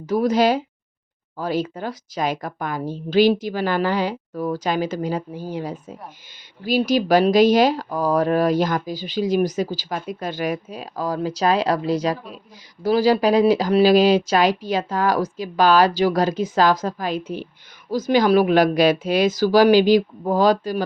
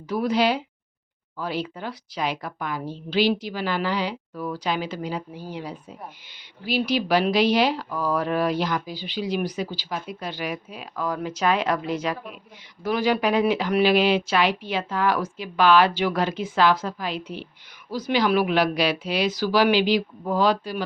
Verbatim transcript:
दूध है और एक तरफ चाय का पानी। ग्रीन टी बनाना है तो चाय में तो मेहनत नहीं है वैसे। ग्रीन टी बन गई है और यहाँ पे सुशील जी मुझसे कुछ बातें कर रहे थे और मैं चाय अब ले जाके, दोनों जन पहले हमने चाय पिया था, उसके बाद जो घर की साफ़ सफाई थी उसमें हम लोग लग गए थे। सुबह में भी बहुत